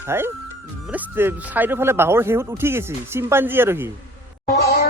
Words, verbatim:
high মানে চাইডৰ ফালে বাঁহৰ শেহত উঠি গৈছে চিম্পাঞ্জী আৰু সি